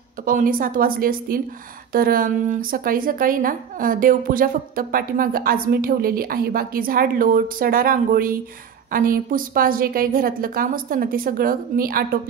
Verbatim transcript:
पावणे सात वाजले असतील. तर सकाळी सकाळी ना देवपूजा फक्त पाठीमागं आज मी ठेवलेली आहे. बाकी झाडलोट, सडा रांगोळी आणि पुसपास जे काही घरातलं काम असतं ना ते सगळं मी आटोप